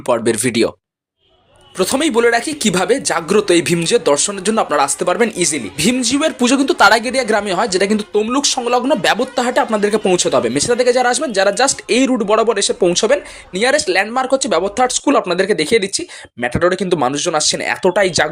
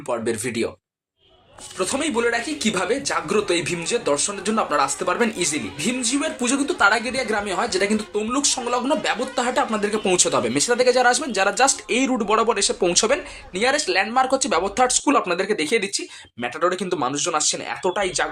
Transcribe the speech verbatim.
পর্বের ভিডিও। প্রথমেই বলে রাখি কিভাবে জাগ্রত এই ভীমজিউর দর্শনের জন্য আপনারা আসতে পারবেন ইজিলি। ভীমজিউয়ের পুজো কিন্তু তারাগেরিয়া গ্রামে হয়, যেটা কিন্তু তমলুক সংলগ্ন ব্যবত্তাহাটে আপনাদেরকে পৌঁছতে হবে। মেছেদা থেকে যারা আসবেন, যারা জাস্ট এই রুট বরাবর এসে পৌঁছবেন, নিয়ারেস্ট ল্যান্ডমার্ক হচ্ছে ব্যবত্তাহাট স্কুল। আপনাদেরকে দেখিয়ে দিচ্ছি। ম্যাটাডোরে কিন্তু মানুষজন আসছেন, এতটাই